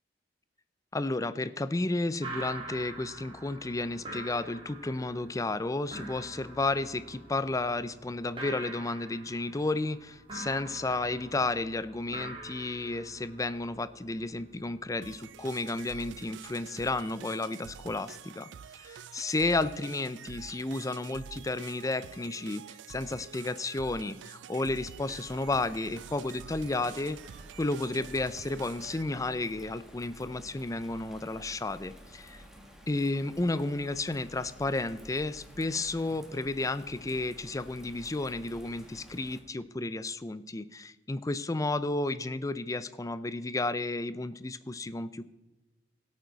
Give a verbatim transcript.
Allora, per capire se durante questi incontri viene spiegato il tutto in modo chiaro, si può osservare se chi parla risponde davvero alle domande dei genitori senza evitare gli argomenti e se vengono fatti degli esempi concreti su come i cambiamenti influenzeranno poi la vita scolastica. Se altrimenti si usano molti termini tecnici senza spiegazioni o le risposte sono vaghe e poco dettagliate, quello potrebbe essere poi un segnale che alcune informazioni vengono tralasciate. Ehm, una comunicazione trasparente spesso prevede anche che ci sia condivisione di documenti scritti oppure riassunti. In questo modo i genitori riescono a verificare i punti discussi con più